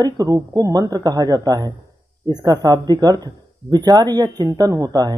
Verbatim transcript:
रूप को मंत्र कहा जाता है। इसका शाब्दिक अर्थ विचार या चिंतन होता है।